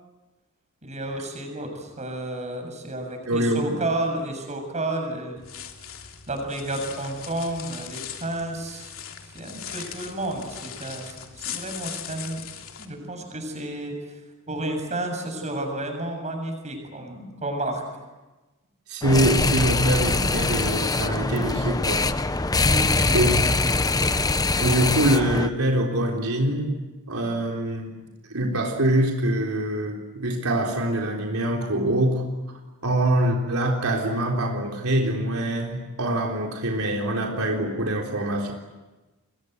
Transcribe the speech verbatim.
Il y a aussi notre, euh, c'est avec les Sokal, les Sokal, la brigade fantôme, les princes, il y a un peu tout le monde. C'est un, vraiment, un, je pense que c'est, pour une fin, ça sera vraiment magnifique comme, comme marque. C'est et du coup, le père de Gondin, euh, parce que jusque, jusqu'à la fin de l'anime entre Ogre, on l'a quasiment pas montré, du moins on l'a montré, mais on n'a pas eu beaucoup d'informations.